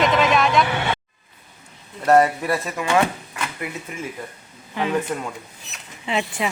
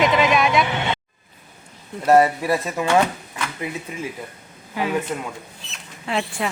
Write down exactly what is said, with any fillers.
ভেতরে যাওয়া যাক। এটা এফবির আছে তোমার twenty three litre convection model. আচ্ছা